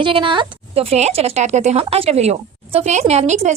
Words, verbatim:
जगन्नाथ। तो फ्रेंड्स चलो स्टार्ट करते हैं हम आज का वीडियो। तो फ्रेंड्स मैं आज मिक्स वेज